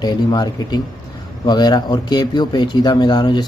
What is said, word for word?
tele marketing वगैरह और के पी ओ पेचीदा मैदानों जैसे